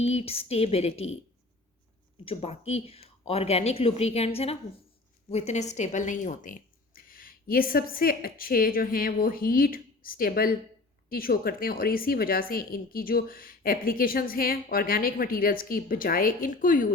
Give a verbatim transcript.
Heat stability. जो बाकी organic lubricants हैं ना वो इतने स्टेबल नहीं होते हैं, ये सबसे अच्छे जो हैं वो हीट स्टेबिलिटी शो करते हैं, और इसी वजह से इनकी जो एप्लीकेशंस हैं ऑर्गेनिक मटेरियल्स की बजाय इनको यूज़